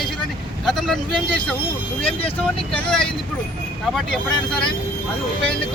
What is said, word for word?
గతంలో నువ్వేం చేస్తావు నువ్వేం చేస్తావు నీకు అదే అయింది ఇప్పుడు. కాబట్టి ఎప్పుడైనా సరే అది ఉప ఎన్నిక